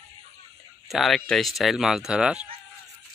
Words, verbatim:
আরেকটা স্টাইল মাছ ধরার।